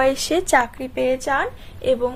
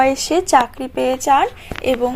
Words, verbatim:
এসে চাকরি পেয়ে যান এবং